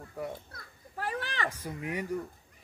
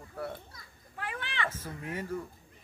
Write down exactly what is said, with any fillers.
Está assumindo